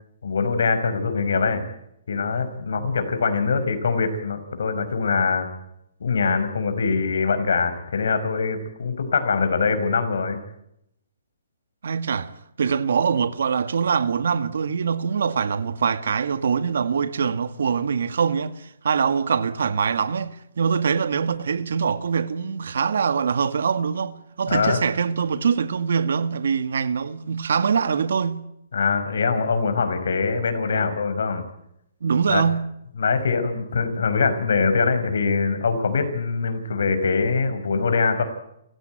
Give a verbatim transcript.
vốn ô đê a cho giáo dục nghề nghiệp ấy, thì nó nó không nhập cơ quan nhà nước, thì công việc nó, của tôi nói chung là cũng nhàn, không có gì bận cả, thế nên là tôi cũng túc tắc làm được ở đây bốn năm rồi. Ai chả, việc gắn bó ở một gọi là chỗ làm bốn năm thì tôi nghĩ nó cũng là phải là một vài cái yếu tố như là môi trường nó phù hợp với mình hay không nhé, hay là ông có cảm thấy thoải mái lắm ấy. Nhưng mà tôi thấy là nếu mà thế thì chứng tỏ công việc cũng khá là gọi là hợp với ông đúng không? Ông thể chia sẻ thêm tôi một chút về công việc nữa không, tại vì ngành nó cũng khá mới lạ đối với tôi. À, ý ông ông muốn hỏi về cái bên ô đê a của tôi không? Đúng rồi Đấy, ông. đấy thì th- với cả để đầu tiên đấy thì ông có biết về cái vốn ô đê a không?